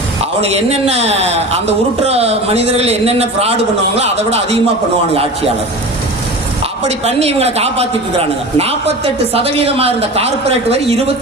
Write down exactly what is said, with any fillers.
அவனுக்கு என்னென்ன அந்த உருட்டுற மனிதர்கள் என்னென்ன ஃப்ராடு பண்ணுவாங்களோ அதை விட அதிகமாக பண்ணுவானுங்க ஆட்சியாளர். அப்படி பண்ணி இவங்களை காப்பாற்றிட்டு இருக்கிறானுங்க. நாற்பத்தெட்டு சதவீதமாக இருந்த கார்பரேட் வரி இருபத்தி